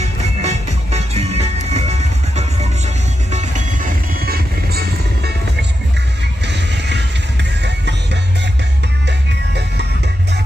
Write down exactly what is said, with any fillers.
(no speech)